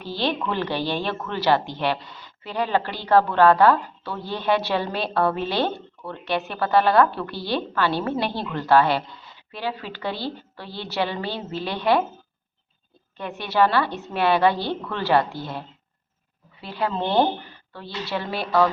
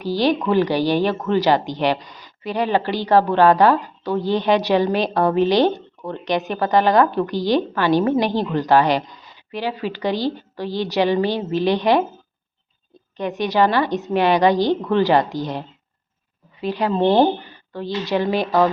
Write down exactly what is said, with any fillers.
कि ये घुल गई है, ये घुल जाती है। फिर है लकड़ी का बुरादा, तो ये है जल में अविलेय, और कैसे पता लगा, क्योंकि ये पानी में नहीं घुलता है। फिर है फिटकरी, तो ये जल में विलेय है, कैसे जाना, इसमें आएगा ये घुल जाती है। फिर है मोम, तो ये जल में